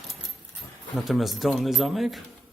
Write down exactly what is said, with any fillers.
Natomiast dolny zamek